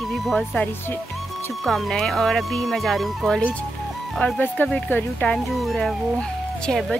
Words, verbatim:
की भी बहुत सारी शुभकामनाएं। और अभी मैं जा रही हूँ कॉलेज और बस का वेट कर रही हूँ। टाइम जो हो रहा है वो छः बज